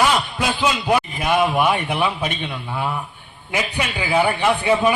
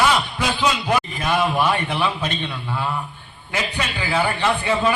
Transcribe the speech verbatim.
Plus one போ இதெல்லாம் படிக்கணும்னா நெட் சென்டருக்காரன் காசு கேட்பான.